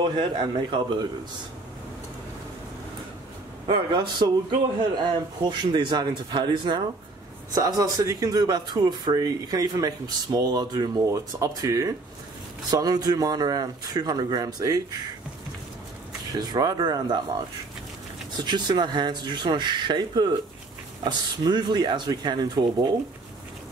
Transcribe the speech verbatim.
Go ahead and make our burgers. Alright guys, so we'll go ahead and portion these out into patties now. So as I said, you can do about two or three. You can even make them smaller, do more. It's up to you. So I'm going to do mine around two hundred grams each, which is right around that much. So just in our hands, you just want to shape it as smoothly as we can into a ball.